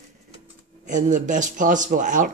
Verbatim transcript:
and the best possible outcome